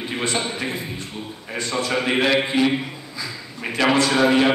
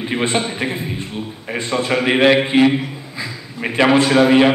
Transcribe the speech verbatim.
Voi sapete che Facebook è il social dei vecchi, mettiamocela via.